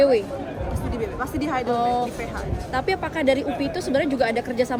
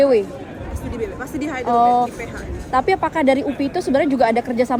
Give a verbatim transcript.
Pasti di B P, pasti di H dulu, oh. Di P H. Tapi apakah dari U P I itu sebenarnya juga ada kerjasama